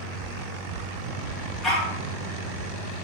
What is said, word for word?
(no speech)